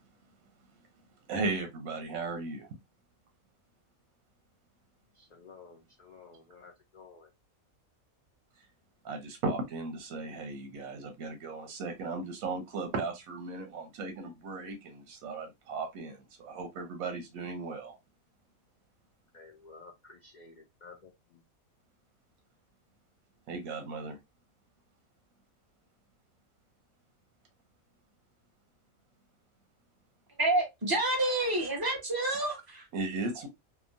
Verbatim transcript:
Hey everybody, how are you? Shalom, shalom, how's it going? I just popped in to say, hey you guys, I've got to go in a second. I'm just on Clubhouse for a minute while I'm taking a break and just thought I'd pop in. So I hope everybody's doing well. Okay, well, appreciate it, brother. Hey Godmother. Hey, Johnny, is that you? It's